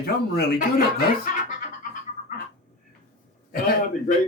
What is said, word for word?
I'm really good at this. Oh, the great